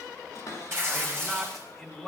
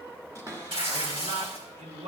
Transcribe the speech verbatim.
I'm not in